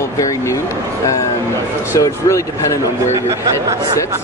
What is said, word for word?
Very new, um, so it's really dependent on where your head sits.